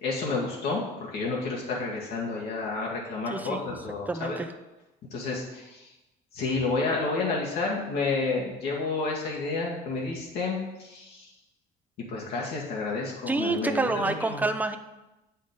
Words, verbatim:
Eso me gustó, porque yo no quiero estar regresando allá a Sí, reclamar sí, cosas o, ¿sabes? exactamente. Entonces, sí, lo voy a lo voy a analizar, me llevo esa idea que me diste y, pues, gracias, te agradezco, me Sí, me chécalo ahí con calma.